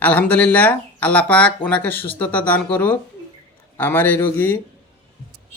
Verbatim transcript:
আলহামদুলিল্লাহ, আল্লাহ পাক ওনাকে সুস্থতা দান করুক। আমার এই রোগী